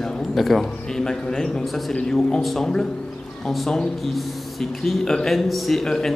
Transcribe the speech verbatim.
D'accord. Et ma collègue, donc ça c'est le duo Ensemble, Ensemble qui s'écrit E N C E N